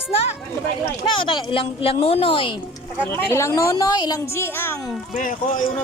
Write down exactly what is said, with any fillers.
Na. Na, ilang ilang nunoy. Ilang nunoy, ilang jiang. Be, ako ay